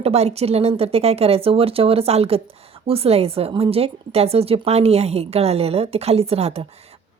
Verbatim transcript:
बारीक चिरल्यानंतर ते काय करायचं, वरच्यावरच अलगद उचलायचं, म्हणजे त्याचं जे पाणी आहे गळालेलं ते खालीच राहतं.